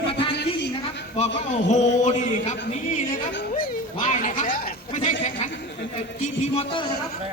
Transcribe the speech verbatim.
ประธานที่นะครับบอกว่าโอ้โหนี่ครับนี่เลยครับว่ายนะครับไม่ใช่แข่งขัน จี พี มอเตอร์นะครับ